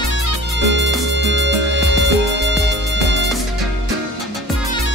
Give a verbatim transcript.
(no speech)